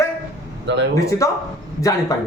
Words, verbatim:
ନିଶ୍ଚିତ ଜାଣିପାରିବେ।